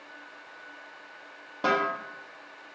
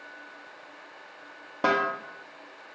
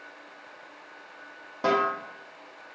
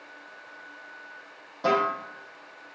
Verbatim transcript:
(no speech)